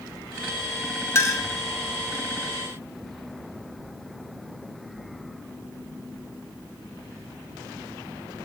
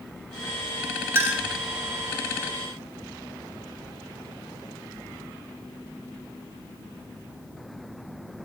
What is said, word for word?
(no speech)